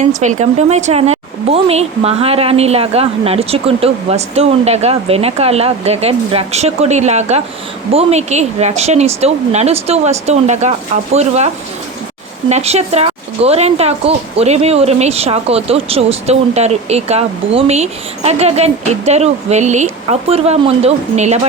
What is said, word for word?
Friends, welcome to my channel. భూమి మహారాణిలాగా నడుచుకుంటూ వస్తూ ఉండగా వెనకాల గగన్ రక్షకుడిలాగా భూమికి రక్షణిస్తూ నడుస్తూ వస్తూ ఉండగా అపూర్వ, నక్షత్ర గోరెంటాకు ఉరిమి ఉరిమి షాక్ అవుతూ చూస్తూ ఉంటారు. ఇక భూమి గగన్ ఇద్దరు వెళ్ళి అపూర్వ ముందు నిలబడి